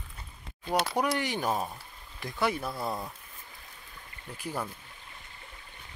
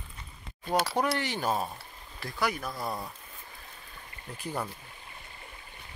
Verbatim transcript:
うわ、これいいな。でかいな。木が